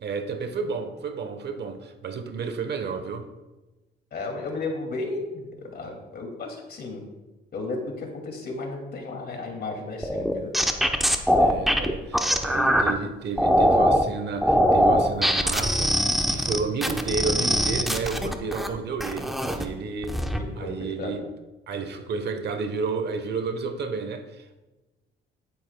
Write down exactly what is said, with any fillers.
É, também foi bom, foi bom, foi bom. Mas o primeiro foi melhor, viu? É, eu, eu me lembro bem, eu, eu acho que sim. Eu lembro do que aconteceu, mas não tenho a, a imagem da cena, entendeu? Teve, teve, teve uma cena, teve uma cena massa, que foi o amigo dele, o amigo dele, né? O vampiro mordeu ele. Ele, aí ele, aí ele ficou infectado e virou, aí virou lobisomem também, né?